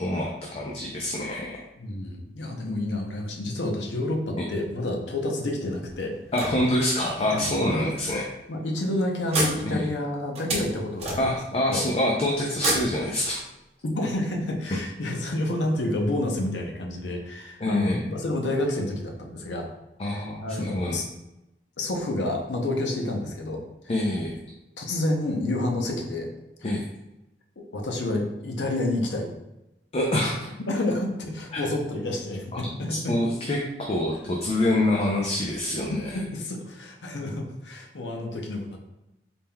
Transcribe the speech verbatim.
とな感じですね。うん。いや、でもいいな、羨ましい。実は私、ヨーロッパっえ、てまだ到達できてなくて、あ、本当ですか。あ、そうなんですね。まあ、一度だけあのイタリアえだけは行ったことがあるんですけあ、あ、そう、ど、あ、到達してるじゃないですいや、それもなんというか、ボーナスみたいな感じで、か。あの、まあ、それも大学生の時だったんですが、ええ、あ、あの、すごい。祖父が、まあ、同居していたんですけど、ええ、突然夕飯の席で、ええ。私はイタリアに行きたいってボソッと言い出して、あ、そう、結構突然な話ですよね。そう、あのもうあの時の